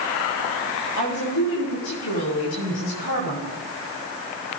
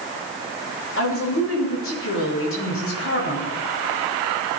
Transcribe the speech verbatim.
I was alluding particularly to Missus Carbone.